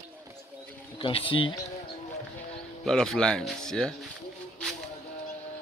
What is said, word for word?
You can see a lot of lines, yeah.